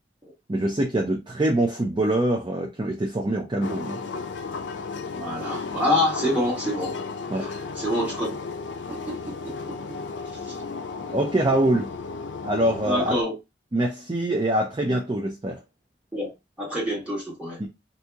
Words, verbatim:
Mais je sais qu'il y a de très bons footballeurs euh, qui ont été formés au Cameroun. Voilà, voilà, c'est bon, c'est bon. Ouais. C'est bon, tu connais. Ok, Raoul. Alors, euh, à... merci et à très bientôt, j'espère. Bon, à très bientôt, je te promets.